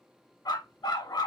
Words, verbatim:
(no speech)